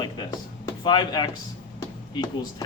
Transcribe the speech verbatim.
like this. five x equals ten.